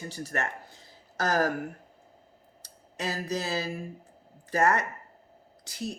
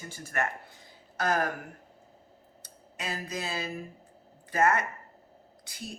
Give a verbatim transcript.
attention to that. Um, and then that te-